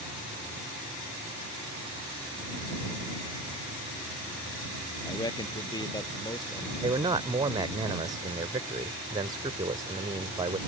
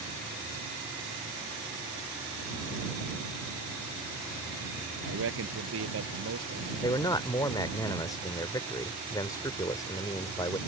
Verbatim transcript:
I reckon 'twould be about the most I They were not more magnanimous in their victory than scrupulous in the means by which